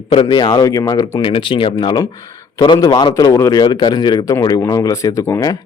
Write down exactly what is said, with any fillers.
இப்போ இருந்தே ஆரோக்கியமாக இருக்கும்னு நினச்சிங்க அப்படின்னாலும் தொடர்ந்து வாரத்தில் ஒரு தடவையாவது கரிஞ்சீரகத்தை உங்களுடைய உணவுகளை சேர்த்துக்கோங்க.